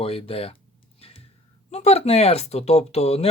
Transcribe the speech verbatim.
йде. Ну, партнерство, тобто не